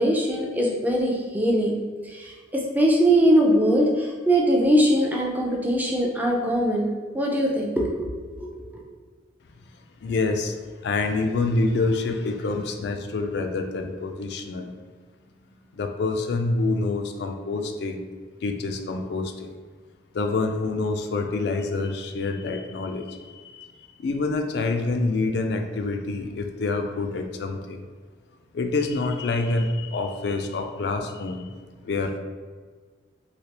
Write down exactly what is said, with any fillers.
Collaboration is very healing, especially in a world where division and competition are common. What do you think? Yes, and even leadership becomes natural rather than positional. The person who knows composting teaches composting. The one who knows fertilizer shares that knowledge. Even a child can lead an activity if they are good at something. It is not like an office or classroom where